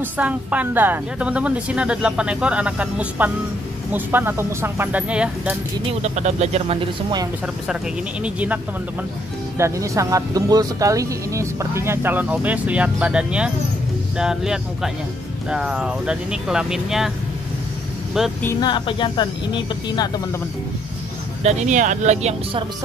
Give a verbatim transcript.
Musang pandan. Ya teman-teman, di sini ada delapan ekor anakan muspan muspan atau musang pandannya ya. Dan ini udah pada belajar mandiri semua yang besar-besar kayak gini. Ini jinak teman-teman. Dan ini sangat gembul sekali. Ini sepertinya calon obes. Lihat badannya dan lihat mukanya. Nah, dan ini kelaminnya betina apa jantan? Ini betina teman-teman. Dan ini ya ada lagi yang besar-besar.